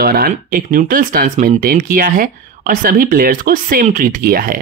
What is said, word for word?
दौरान एक neutral stance maintain किया है और सभी प्लेयर्स को सेम ट्रीट किया है।